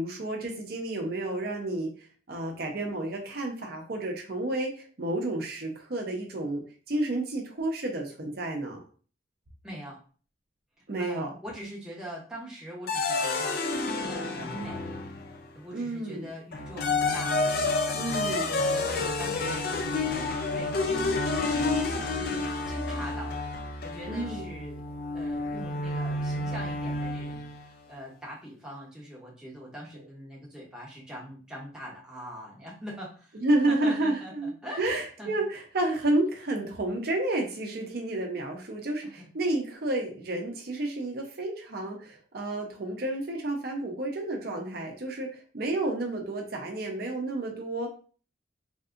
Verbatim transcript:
比如说这次经历有没有让你呃改变某一个看法，或者成为某种时刻的一种精神寄托式的存在呢？没有。呃，没有。我只是觉得当时我只是觉得世界很美，我只是觉嗯得宇宙很大，嗯对，这个是被觉察到的。我觉得嗯是，呃，用那个形象一点的这种，呃，打比方，就是我觉得我当时的那个嘴巴是张张大的啊那样的。这个很很很童真诶，其实听你的描述，就是那一刻人其实是一个非常呃童真、非常返璞归真的状态，就是没有那么多杂念，没有那么多